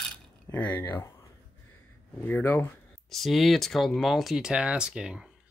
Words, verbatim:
There you go. Weirdo. See, it's called multitasking.